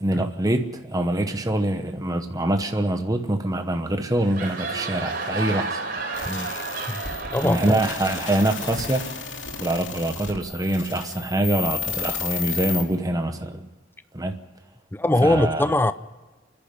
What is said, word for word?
ان لو لقيت او ما لقيتش شغل، ما عملتش شغل مظبوط، ممكن ابقى من غير شغل، ممكن ابقى في الشارع في اي لحظه. طبعا الحياه هناك قاسيه، والعلاقات الاسريه مش احسن حاجه، والعلاقات الاخويه مش زي موجود هنا مثلا. تمام. لا ما ف هو مجتمع